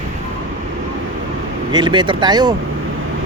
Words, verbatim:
Elevator tayo.